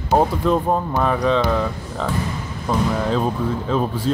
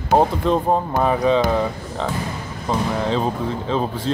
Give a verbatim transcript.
al te veel van, maar uh, ja, gewoon uh, heel, veel plezier, heel veel plezier.